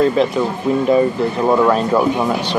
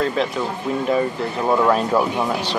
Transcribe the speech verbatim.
About the window, there's a lot of raindrops on it, so